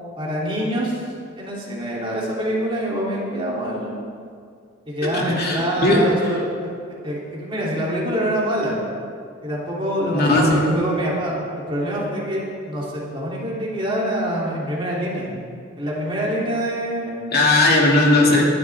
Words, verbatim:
para niños en el cine. La- Esa película yo me quedaba mal. Y te dan entradas, Yo- todo. Eh, eh, mira, si la película no era mala, y tampoco lo No, pasaba sí. mucho con mi papá. El problema fue que no sé, la única que quedaba era en primera línea. En la primera línea de, Ah, ya, pero no, no sé.